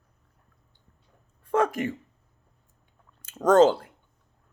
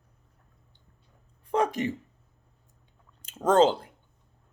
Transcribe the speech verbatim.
Fuck you. Royally.